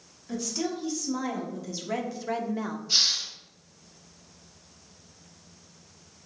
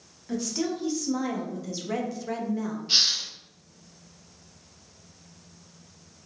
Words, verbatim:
But still he smiled with his red thread mouth.